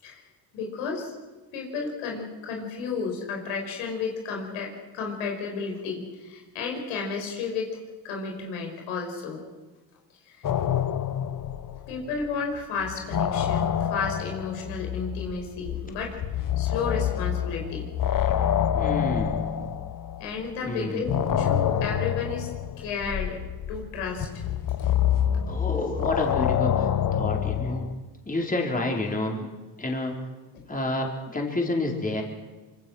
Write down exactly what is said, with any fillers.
Because people con- confuse attraction with compa- compatibility and chemistry with commitment also. People want fast connection, fast emotional intimacy, but slow responsibility. Hmm. And the biggest issue, Hmm. everyone is scared to trust. Oh, what a beautiful thought, you know. You said right, you know. You know, uh, confusion is there.